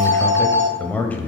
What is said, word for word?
Tropics, the margin.